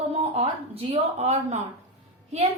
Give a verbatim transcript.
or zero or not. Here